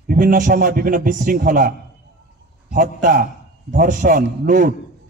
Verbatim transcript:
বিভিন্ন সময় বিভিন্ন বিশৃঙ্খলা, হত্যা, ধর্ষণ, লুট